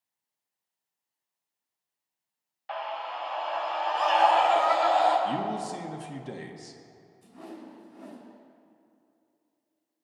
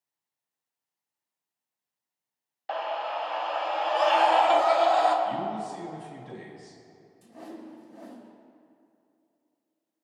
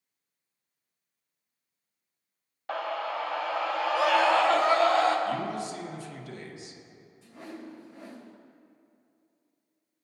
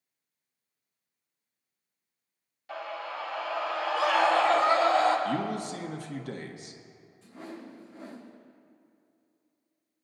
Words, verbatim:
You will see in a few days.